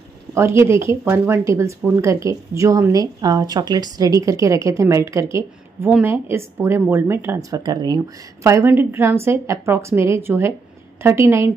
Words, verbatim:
और ये देखिए वन वन टेबलस्पून करके जो हमने चॉकलेट्स रेडी करके रखे थे मेल्ट करके, वो मैं इस पूरे मोल्ड में ट्रांसफ़र कर रही हूँ। फाइव हंड्रेड ग्राम से अप्रॉक्स मेरे जो है थर्टी नाइन